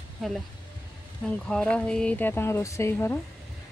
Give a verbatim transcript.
है घर, यहाँ रोसई घर